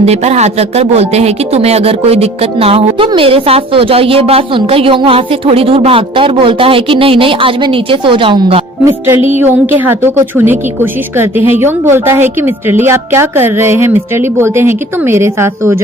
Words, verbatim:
कंधे पर हाथ रखकर बोलते हैं कि तुम्हें अगर कोई दिक्कत ना हो तुम मेरे साथ सो जाओ। ये बात सुनकर योंग वहाँ से थोड़ी दूर भागता है और बोलता है कि नहीं नहीं आज मैं नीचे सो जाऊंगा। मिस्टर ली योंग के हाथों को छूने की कोशिश करते हैं। योंग बोलता है कि मिस्टर ली आप क्या कर रहे हैं। मिस्टर ली बोलते हैं कि तुम मेरे साथ सो जाओ।